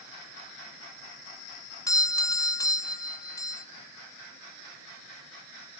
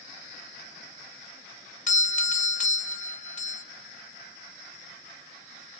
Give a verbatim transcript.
(no speech)